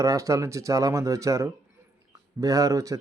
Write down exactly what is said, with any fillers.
రాష్ట్రాల నుంచి చాలామంది వచ్చారు. బీహారు,